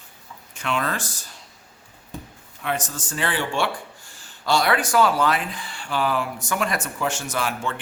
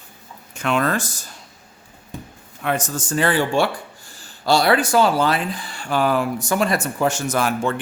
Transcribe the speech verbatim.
counters. All right, so the scenario book. Uh, I already saw online, um, someone had some questions on board